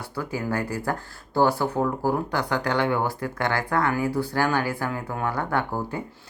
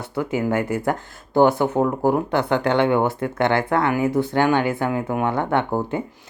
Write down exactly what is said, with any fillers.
असतो तीनदायतेचा, तो असं फोल्ड करून तसा त्याला व्यवस्थित करायचा आणि दुसऱ्या नळीचा मी तुम्हाला दाखवते.